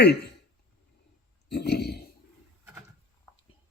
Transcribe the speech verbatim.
Hey!